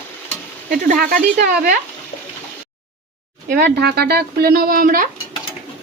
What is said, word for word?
একটু ঢাকা দিতে হবে। এবার ঢাকাটা খুলে নেবো আমরা।